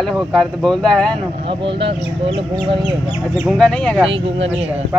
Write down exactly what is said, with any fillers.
हो कार तो बोलता है ना? हाँ बोलता, बोलो गूंगा नहीं है। अच्छा गूंगा नहीं है? नहीं गूंगा नहीं है।